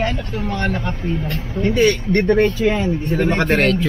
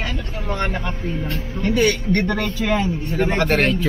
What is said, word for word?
Ano itong mga nakapilang to? Hindi, didiretso yan. Hindi sila makadiretso.